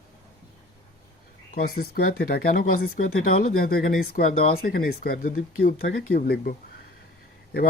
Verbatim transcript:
Cos square theta. কেন cos square theta হলো? যেহেতু এখানে স্কোয়ার দেওয়া আছে, এখানে স্কোয়ার, যদি কিউব থাকে কিউব লিখবো। এবার